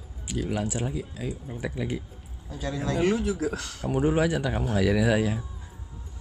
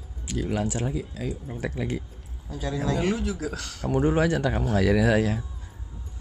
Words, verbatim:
Jadi lancar lagi, ayo praktek lagi. Lancarin lagi. Lu juga. Kamu dulu aja, ntar kamu ngajarin saya.